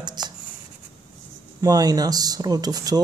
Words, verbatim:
minus root of two